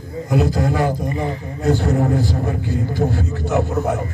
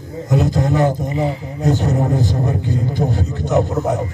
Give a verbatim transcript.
अल्लाह ताला इस सबर की तौफीक अता फरमाए।